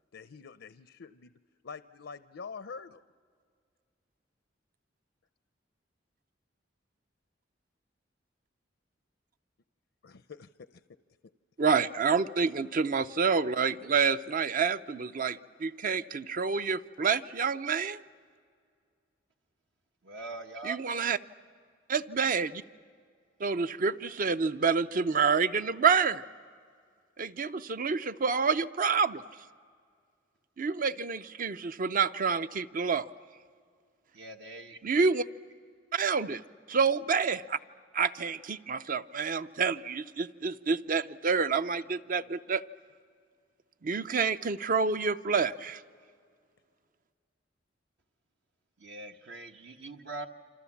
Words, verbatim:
that he don't, that he shouldn't be, like, like y'all heard him. Right. I'm thinking to myself, like last night afterwards, like, you can't control your flesh, young man? Well, y'all. You want to have, that's bad. You, so the scripture said it's better to marry than to burn. It give a solution for all your problems. You're making excuses for not trying to keep the law. Yeah, there you go. You found it so bad. I, I can't keep myself, man. I'm telling you, it's this, this, this, that, and the third. I'm like, this, that, this, that. You can't control your flesh. Yeah, Craig, you, you brought